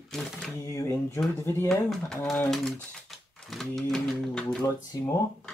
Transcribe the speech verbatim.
If you enjoyed the video and you would like to see more,